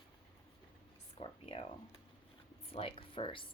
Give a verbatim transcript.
Scorpio. It's like first